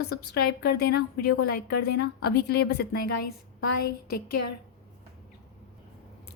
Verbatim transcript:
तो सब्सक्राइब कर देना, वीडियो को लाइक कर देना। अभी के लिए बस इतना ही गाइस, बाय, टेक केयर।